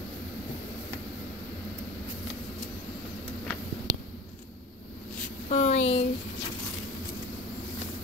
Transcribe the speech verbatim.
on